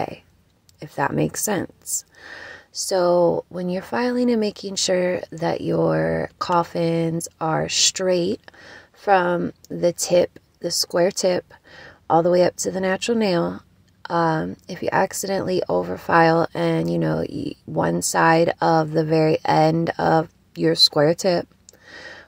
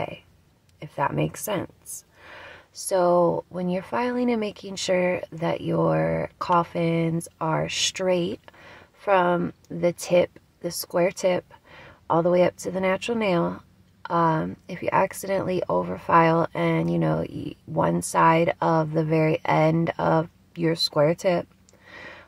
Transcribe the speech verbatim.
day, if that makes sense. So when you're filing and making sure that your coffins are straight from the tip, the square tip, all the way up to the natural nail, um, if you accidentally overfile and, you know, one side of the very end of your square tip